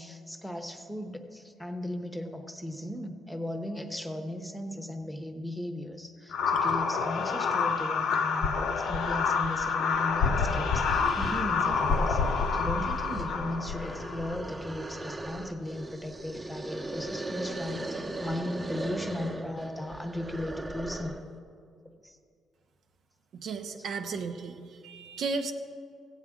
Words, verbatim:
scarce food, and the limited oxygen, evolving extraordinary senses and behave behaviors. So caves also store the water minerals, influencing the surrounding landscapes and human settlements. So don't you think the humans should explore the caves responsibly and protect their fragile ecosystems from mining pollution and or the unregulated tourism? Yes, absolutely. Caves